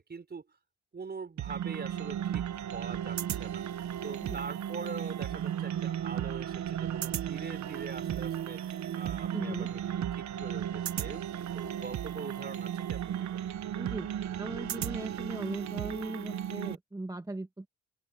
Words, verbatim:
কিন্তু কোনোভাবেই আসলে ঠিক হওয়া যাচ্ছে না। তো তারপরেও দেখা যাচ্ছে একটা আলো এসেছে যেমন ধীরে, ধীরে আস্তে, আস্তে আ আপনি হুম, আবার হুম। নিজেকে ঠিক করে উঠেছেন। এরকম কি কোনো গল্প বা উদাহরণ আছে কি আপনার জীবনে? জি, আমার জীবনে আসলে অনেক ধরনের হচ্ছে বাধা বিপত্তি